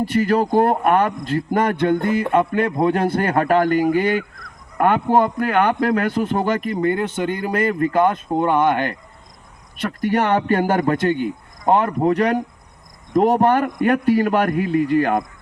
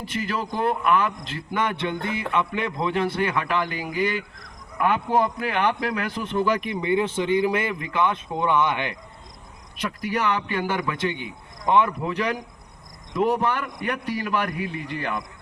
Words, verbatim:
चीज़ों को आप जितना जल्दी अपने भोजन से हटा लेंगे, आपको अपने आप में महसूस होगा कि मेरे शरीर में विकास हो रहा है, शक्तियाँ आपके अंदर बचेगी। और भोजन दो बार या तीन बार ही लीजिए आप।